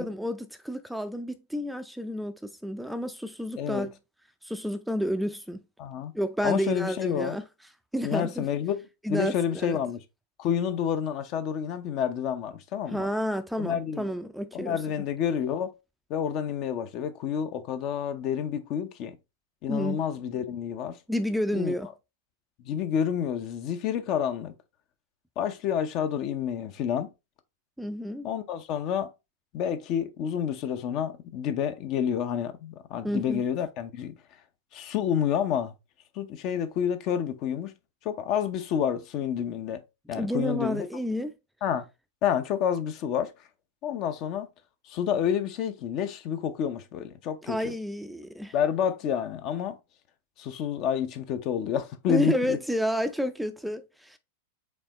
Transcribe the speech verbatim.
Orada tıkılı kaldın, bittin ya çölün ortasında ama susuzluk da Evet. susuzluktan da ölürsün. Ha ha. Yok ben Ama de şöyle bir şey inerdim var. ya. İnersin İnerdim. mecbur. Bir de şöyle bir İnersin şey evet. varmış. Kuyunun duvarından aşağı doğru inen bir merdiven varmış, tamam mı? Ha, O tamam, merdiven tamam, o okay o merdiveni zaman. de görüyor ve oradan inmeye başlıyor ve kuyu o kadar derin bir kuyu ki Hıı. inanılmaz bir derinliği var. Dibi görünmüyor. İniyor. Dibi görünmüyor. Zifirikaranlık. Başlıyor aşağı doğru inmeye filan. Hı hı. Ondan sonra belki uzun bir süre sonra dibe geliyor. Hani, a Hı dibe hı. geliyor derken su umuyor ama su şeyde kuyuda kör bir kuyumuş. Çok az bir su var suyun dibinde. Yani Gene kuyunun var, dibinde çok iyi. Ha, yani çok az bir su var. Ondan sonra su da öyle bir şey ki leş gibi kokuyormuş böyle. Çok kötü. Ay! Berbat yani ama susuz Ay içim kötü oldu ya. Öyle deyince. Evet ya, çok kötü.